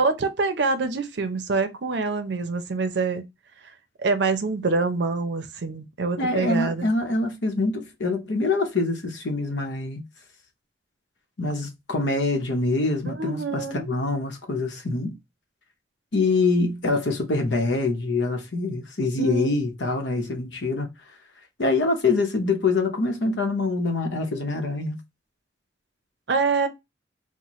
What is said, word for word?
outra pegada de filme, só é com ela mesmo, assim, mas é, é mais um dramão, assim, é outra É, ela, pegada. ela, ela fez muito. Ela, primeiro ela fez esses filmes mais, mais comédia mesmo, até uns Uhum. pastelão, umas coisas assim. E ela fez Superbad, ela fez Easy A Hum, e tal, né? Isso é mentira. E aí ela fez esse, depois ela começou a entrar numa onda, ma- ela fez Homem-Aranha. é,